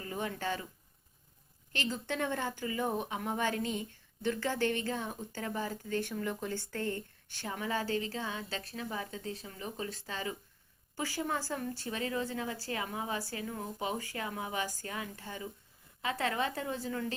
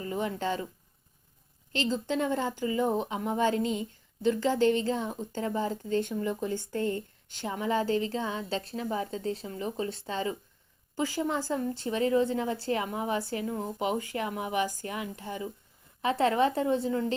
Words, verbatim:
నవరాత్రులు అంటారు. ఈ గుప్త నవరాత్రుల్లో అమ్మవారిని దుర్గాదేవిగా ఉత్తర భారతదేశంలో కొలిస్తే శ్యామలాదేవిగా దక్షిణ భారతదేశంలో కొలుస్తారు. పుష్యమాసం చివరి రోజున వచ్చే అమావాస్యను పౌష్య అమావాస్య అంటారు. ఆ తర్వాత రోజు నుండి